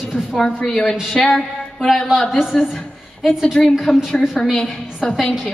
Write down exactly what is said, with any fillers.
to perform for you and share what I love. This is, it's a dream come true for me, so thank you.